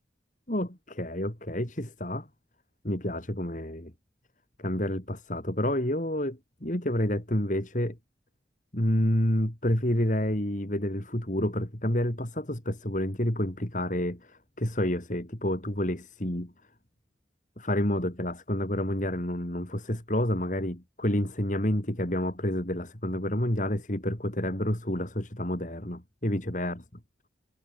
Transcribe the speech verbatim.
Ok, ok, ci sta. Mi piace come cambiare il passato, però io, io ti avrei detto invece, mh, preferirei vedere il futuro perché cambiare il passato spesso e volentieri può implicare, che so io, se tipo tu volessi fare in modo che la seconda guerra mondiale non, non fosse esplosa, magari quegli insegnamenti che abbiamo appreso della seconda guerra mondiale si ripercuoterebbero sulla società moderna e viceversa.